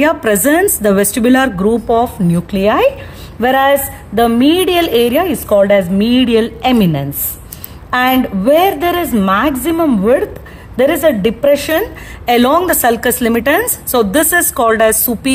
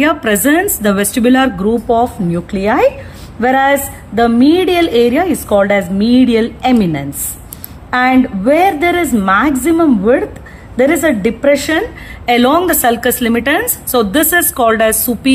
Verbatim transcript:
area presents the vestibular group of nuclei, whereas the medial area is called as medial eminence. And where there is maximum width, there is a depression along the sulcus limitans. So this is called as superior